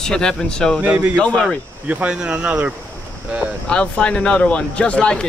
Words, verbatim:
Shit happens, so maybe don't, don't worry. You find another. Uh, I'll find another one just like it.